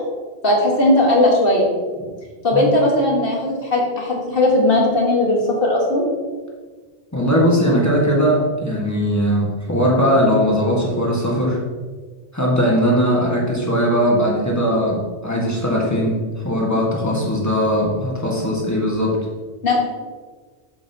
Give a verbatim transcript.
فهتحس ان انت مقلق شويه. طب انت مثلا حاطط في حاجه حاطط حاجه في دماغك تانية غير السفر اصلا؟ والله بصي انا كده كده يعني، حوار بقى لو ما ظبطش حوار السفر، هبدأ ان انا اركز شوية بقى بعد كده. عايز اشتغل فين، حوار بقى التخصص ده، هتخصص ايه بالظبط؟